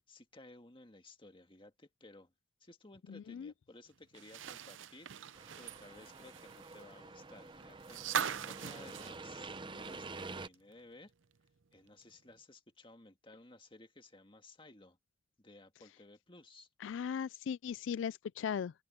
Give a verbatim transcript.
sí cae uno en la historia, fíjate, pero sí estuvo Mm, entretenida. Por eso te quería compartir, pero tal vez creo que no te va a gustar. Otra de las series que terminé de ver, eh, no sé si la has escuchado aumentar una serie que se llama Silo de Apple T V Plus. Ah, sí, sí, la he escuchado.